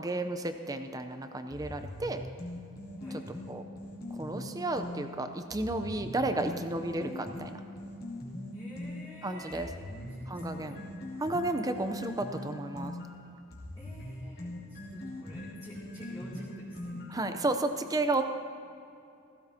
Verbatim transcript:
ゲーム設定みたいな中に入れられて、ちょっとこう殺し合うっていうか、生き延び誰が生き延びれるかみたいな感じです。ハンガーゲームハンガーゲーム結構面白かったと思います。はい、そう、そっち系が